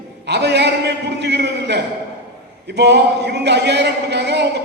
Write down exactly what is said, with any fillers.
அதை யாருமே புரிஞ்சுக்கிறது இல்லை. இப்போ இவங்க ஐயாயிரம் கொடுக்காங்க, அவங்க